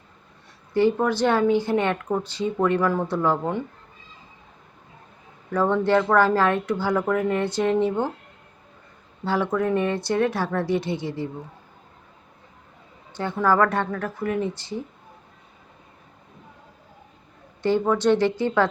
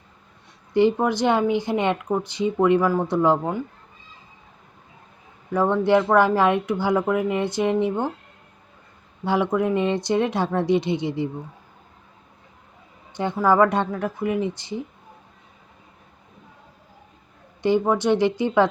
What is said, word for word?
তো এই পর্যায়ে আমি এখানে অ্যাড করছি পরিমাণ মতো লবণ। লবণ দেওয়ার পর আমি আরেকটু ভালো করে নেড়েচেড়ে নিব। ভালো করে নেড়েচেড়ে ঢাকনা দিয়ে ঢেকে দিব। তো এখন আবার ঢাকনাটা খুলে নিচ্ছি। তো এই পর্যায়ে দেখতেই পাচ্ছি